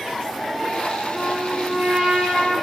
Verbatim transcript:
(no speech)